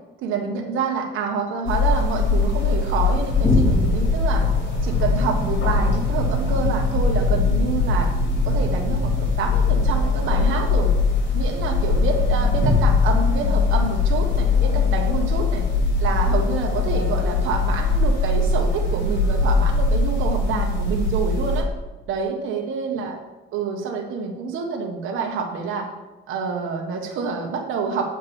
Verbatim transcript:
thì là mình nhận ra là à hóa ra, hóa ra là mọi thứ không hề khó như những cái gì mình nghĩ, tức là chỉ cần học một vài những hợp âm cơ bản thôi là gần như là có thể đánh được khoảng tám mươi phần trăm các bài hát rồi, miễn là kiểu biết uh, biết cách cảm âm, biết hợp âm một chút này, biết cách đánh một chút này, là hầu như là có thể gọi là thỏa mãn được cái sở thích của mình và thỏa mãn được cái nhu cầu học đàn của mình rồi luôn á. Đấy, thế nên là ừ, sau đấy thì mình cũng rút ra được một cái bài học, đấy là uh, nói chung là bắt đầu học